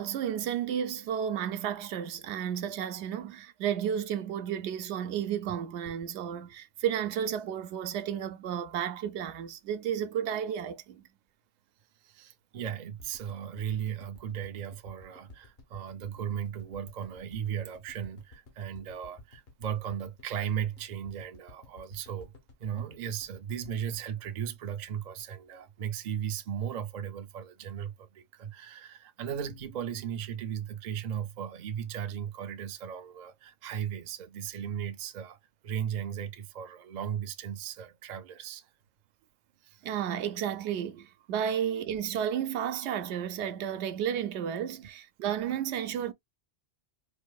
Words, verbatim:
Also incentives for manufacturers and such as you know reduced import duties on E V components or financial support for setting up uh, battery plants. That is a good idea, I think. Yeah, it's uh, really a good idea for uh, uh, the government to work on uh, E V adoption and uh, work on the climate change, and uh, also, you know, yes, uh, these measures help reduce production costs and uh, makes E Vs more affordable for the general public. Uh, another key policy initiative is the creation of uh, E V charging corridors along uh, highways. Uh, this eliminates uh, range anxiety for uh, long distance uh, travelers. Yeah, exactly. By installing fast chargers at uh, regular intervals, governments ensure